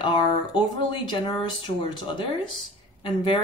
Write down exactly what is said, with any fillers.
are overly generous towards others and very